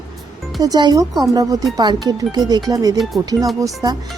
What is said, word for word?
তো যাই হোক, অমরাবতী পার্কে ঢুকে দেখলাম এদের কঠিন অবস্থা।